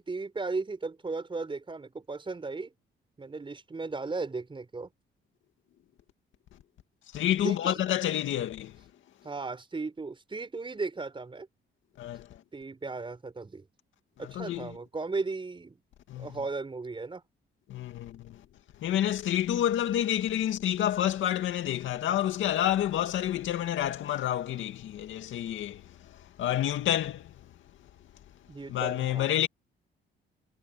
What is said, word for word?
TV पे आ रही थी तब थोड़ा थोड़ा देखा, मेरे को पसंद आई, मैंने लिस्ट में डाला है देखने को। स्त्री टू बहुत ज्यादा चली थी अभी। हाँ स्त्री टू, स्त्री टू ही देखा था मैं, अच्छा। टीवी पे आ रहा था तभी। अच्छा था वो, कॉमेडी हॉरर मूवी है ना। नहीं मैंने स्त्री टू मतलब नहीं देखी, लेकिन स्त्री का फर्स्ट पार्ट मैंने देखा था, और उसके अलावा भी बहुत सारी पिक्चर मैंने राजकुमार राव की देखी है, जैसे ये न्यूटन, बाद में बरेली